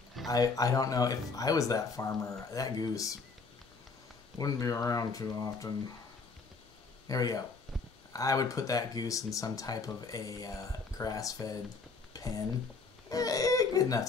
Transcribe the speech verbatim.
I, I don't know. If I was that farmer, that goose wouldn't be around too often. There we go. I would put that goose in some type of a uh, grass-fed pen. Eh, good enough